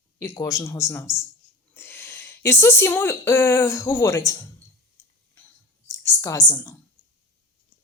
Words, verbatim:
і кожного з нас. Ісус йому е, говорить, сказано.